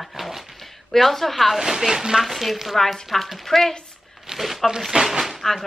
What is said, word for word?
out. We also have a big massive variety pack of crisps, which obviously aren't